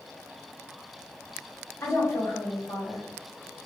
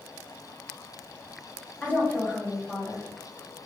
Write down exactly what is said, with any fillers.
I don't feel hungry, Father.